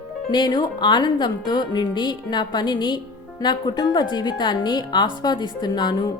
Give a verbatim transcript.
నేను ఆనందంతో నిండి నా పనిని, నా కుటుంబ జీవితాన్ని ఆస్వాదిస్తున్నాను.